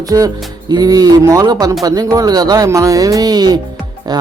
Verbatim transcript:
ఇది మామూలుగా పది పద్దెనిమిది గోళ్ళు కదా, మనం ఏమి